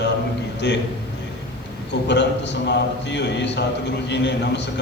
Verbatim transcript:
ਕੀਤੇ। ਉਪਰੰਤ ਸਮਾਪਤੀ ਹੋਈ। ਸਤਿਗੁਰੂ ਜੀ ਨੇ ਨਮਸਕਾਰ